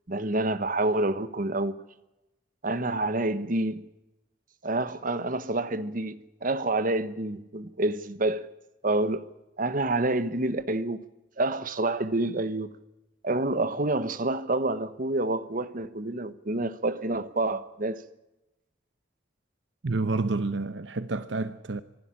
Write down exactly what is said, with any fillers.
ده اللي انا بحاول اقول لكم الاول. انا علاء الدين، أخو انا أنا صلاح الدين اخو علاء الدين. اثبت. اقول له انا علاء الدين الايوبي اخو صلاح الدين الايوبي. اقول له اخويا ابو صلاح، طبعا اخويا واخواتنا كلنا كلنا اخوات هنا في بعض لازم. برضه الحتة بتاعت